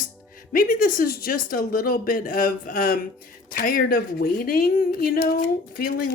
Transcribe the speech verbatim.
maybe this is just a little bit of um, tired of waiting, you know, feeling